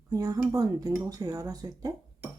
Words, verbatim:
그냥 한번 냉동실 열었을 때